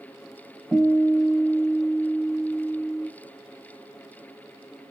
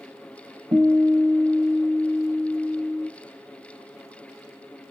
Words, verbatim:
(no speech)